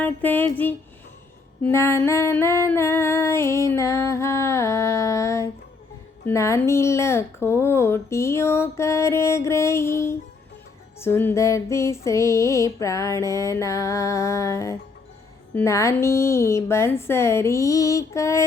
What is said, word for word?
માતાજી નાના નાના એના હાથ, નાની લખોટીઓ કરગ્રહી સુંદર દિશે પ્રાણનાથ, નાની બંસરી કર